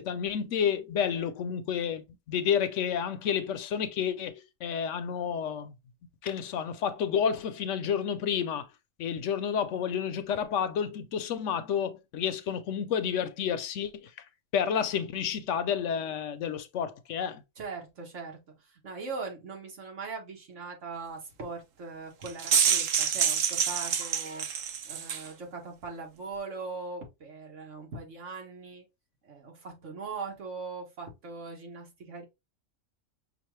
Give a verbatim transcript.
talmente bello comunque vedere che anche le persone che eh, hanno, che ne so, hanno fatto golf fino al giorno prima e il giorno dopo vogliono giocare a paddle, tutto sommato riescono comunque a divertirsi per la semplicità del, dello sport che è. Certo, certo. No, io non mi sono mai avvicinata a sport con la racchetta, cioè ho giocato, eh, ho giocato a pallavolo per un po' di anni, eh, ho fatto nuoto, ho fatto ginnastica